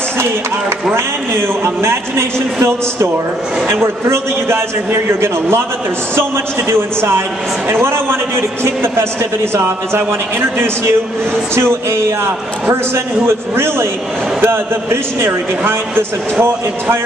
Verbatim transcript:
See our brand new imagination-filled store, and we're thrilled that you guys are here. You're going to love it. There's so much to do inside, and what I want to do to kick the festivities off is I want to introduce you to a uh, person who is really the, the visionary behind this entire